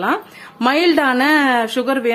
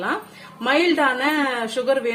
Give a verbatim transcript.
மைல்டான சுகர்